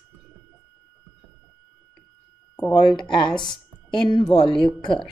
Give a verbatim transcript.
called as involucre.